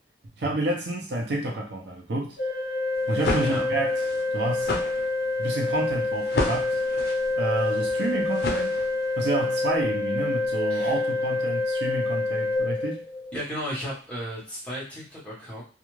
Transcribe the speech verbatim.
Ich habe mir letztens deinen TikTok-Account angeguckt und ich habe mir gemerkt, du hast ein bisschen Content draufgebracht, äh, so Streaming-Content. Das sind ja auch zwei irgendwie, ne? Mit so Auto-Content, Streaming-Content, richtig? Ja genau, ich habe äh, zwei TikTok-Accounts.